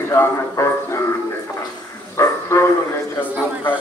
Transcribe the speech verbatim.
Zahmet olsun. Sorgu geçen